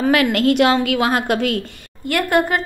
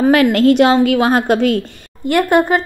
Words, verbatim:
मैं नहीं जाऊंगी वहां कभी। यह कहकर